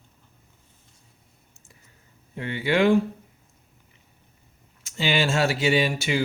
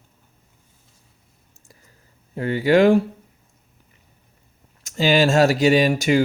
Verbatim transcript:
There you go. And how to get into